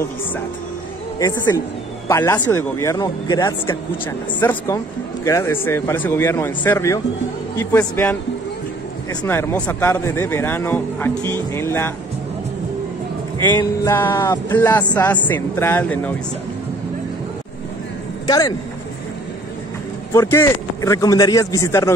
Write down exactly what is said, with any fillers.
Novi Sad. Este es el Palacio de Gobierno Gradska Kuća na Srpskom, es el Palacio de Gobierno en serbio. Y pues vean, es una hermosa tarde de verano aquí en la, en la plaza central de Novi Sad. Karen, ¿por qué recomendarías visitar Novi Sad?